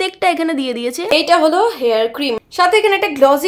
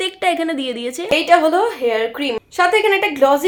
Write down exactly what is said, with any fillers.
প্রত্যেকটা এখানে দিয়ে দিয়েছে। এইটা হলো হেয়ার ক্রিম, সাথে এখানে একটা গ্লসি